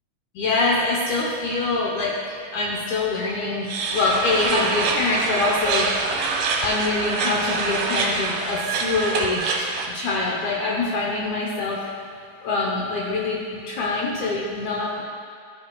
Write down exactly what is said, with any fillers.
Yes, I still feel like I'm still learning, well, A, how to be a parent, but also I'm learning how to be a parent of a school-aged child. Like I'm finding myself um, like really trying to not